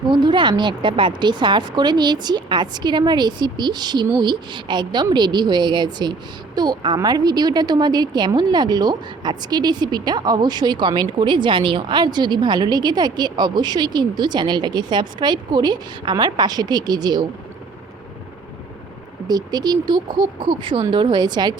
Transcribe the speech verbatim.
বন্ধুরা আমি একটা পাত্রে সার্ভ করে নিয়েছি। আজকের আমার রেসিপি সিমুই একদম রেডি হয়ে গেছে। তো আমার ভিডিওটা তোমাদের কেমন লাগলো, আজকের রেসিপিটা অবশ্যই কমেন্ট করে জানিও। আর যদি ভালো লেগে থাকে অবশ্যই কিন্তু চ্যানেলটাকে সাবস্ক্রাইব করে আমার পাশে থেকে যেও। দেখতে কিন্তু খুব খুব সুন্দর হয়েছে আর